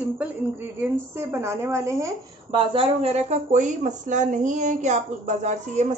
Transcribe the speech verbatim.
Simple ingredients से बनाने वाले हैं। बाज़ार वगैरह का कोई मसला नहीं है कि आप उस बाज़ार से ये